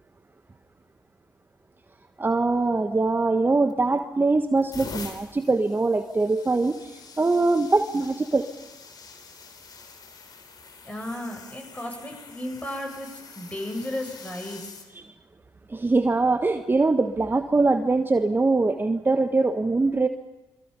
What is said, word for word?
Uh, yeah, you know, that place must look magical, you know, like terrifying, uh, but magical. Yeah, in cosmic theme parks is dangerous rides. Yeah, you know, the black hole adventure, you know, enter at your own risk.